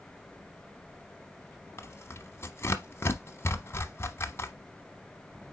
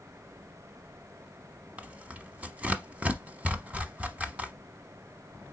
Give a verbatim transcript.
(no speech)